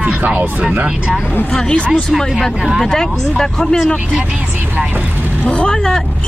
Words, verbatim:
die Karosse, ne? In Paris muss man über, überdenken, da kommen ja noch die Roller